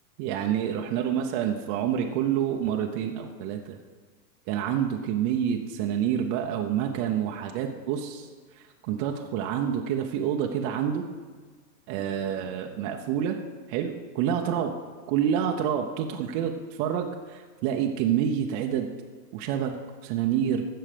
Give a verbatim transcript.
يعني رُحنا له مثلًا في عمري كلّه مرّتين أو تلاتة. كان عنده كمية سنانير بقى ومَكَن وحاجات بُص، كنت أدخل عنده كده في أوضة كده عنده آآ مقفولة حلو، كلّها تراب، كلّها تراب، تدخل كده تتفرّج تلاقي كمية عِدَد وشبك وسنانير